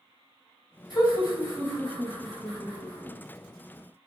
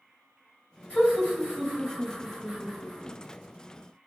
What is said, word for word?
(no speech)